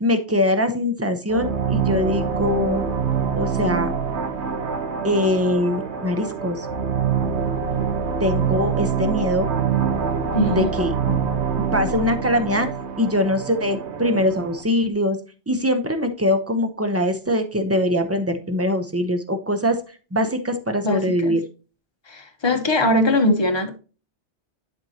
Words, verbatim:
me queda la sensación y yo digo, o sea, eh, mariscos, tengo este miedo de que pase una calamidad y yo no sé primeros auxilios y siempre me quedo como con la esta de que debería aprender primeros auxilios o cosas básicas para Básicas. sobrevivir. ¿Sabes qué? Ahora que lo mencionas,